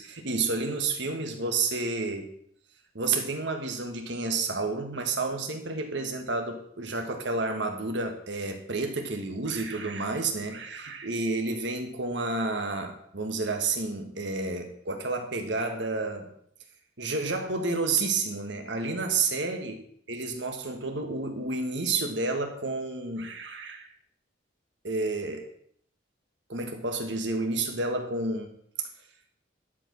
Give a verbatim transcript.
Isso, ali nos filmes você você tem uma visão de quem é Sauron, mas Sauron sempre é representado já com aquela armadura é, preta que ele usa e tudo mais, né? E ele vem com a, vamos dizer assim, é, com aquela pegada já, já poderosíssimo, né? Ali na série eles mostram todo o, o início dela com como é que eu posso dizer, o início dela com